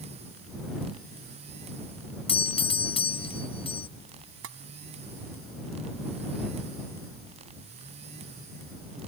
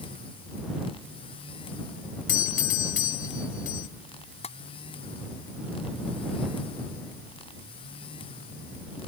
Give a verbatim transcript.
(no speech)